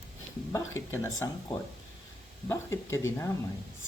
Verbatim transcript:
Bakit ka nasangkot? Bakit ka dinamay?